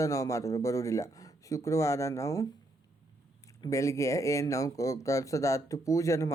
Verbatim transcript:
ನಾವು ಮಾತಾಡೋ ಬರೋದಿಲ್ಲ. ಶುಕ್ರವಾರ ನಾವು ಬೆಳಗ್ಗೆ ಏನು ನಾವು ಕಲಸದ ಹತ್ತು ಪೂಜೆನ